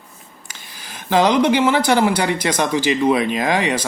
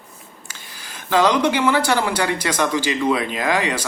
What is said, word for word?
Nah, lalu bagaimana cara mencari C satu C dua-nya? Ya,